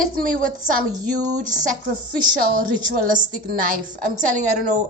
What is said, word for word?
hit me with some huge sacrificial ritualistic knife. I'm telling you, I don't know